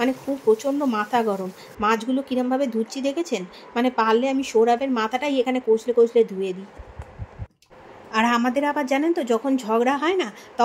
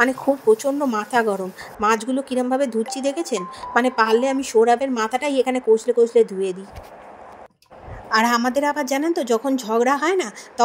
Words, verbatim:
মানে খুব প্রচণ্ড মাথা গরম। মাছগুলো কীরমভাবে ধুচ্ছি দেখেছেন? মানে পারলে আমি সৌরভের মাথাটাই এখানে কষলে কষলে ধুয়ে দিই। আর আমাদের আবার জানেন তো, যখন ঝগড়া হয় না